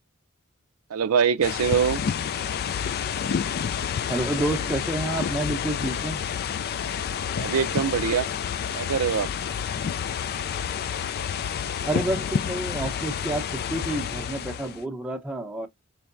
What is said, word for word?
Hello भाई, कैसे हो? हेलो दोस्त, कैसे हैं आप? मैं बिल्कुल ठीक हूँ। मैं भी एकदम बढ़िया। क्या कर रहे हो आप? अरे बस कुछ नहीं, ऑफिस की आज छुट्टी थी, घर में बैठा बोर हो रहा था और